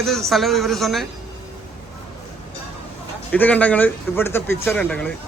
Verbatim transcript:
ഇത് സ്ഥലം ഇവര് സൊന്നെ ഇത് കണ്ടങ്ങള് ഇവിടുത്തെ പിക്ചർ കണ്ടങ്ങള്